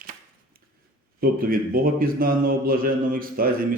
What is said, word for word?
Тобто від Бога пізнаного в блаженному екстазі